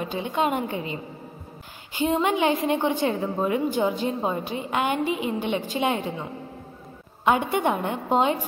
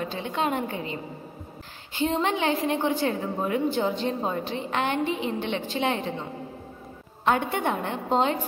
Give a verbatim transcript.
കാണാൻ കഴിയും. ഹ്യൂമൻ ലൈഫിനെ കുറിച്ച് എഴുതുമ്പോഴും ജോർജിയൻ പോയട്രി ആന്റി ഇന്റലക്ച്വൽ ആയിരുന്നു. അടുത്തതാണ് പോയറ്റ്സ്